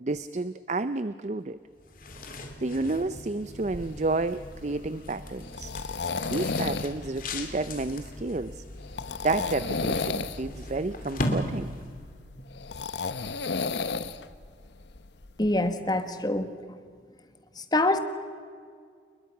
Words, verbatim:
distant and included. The universe seems to enjoy creating patterns. These patterns repeat at many scales. That repetition feels very comforting. Yes, that's true. Stars